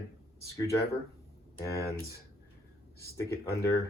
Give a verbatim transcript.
screwdriver and stick it under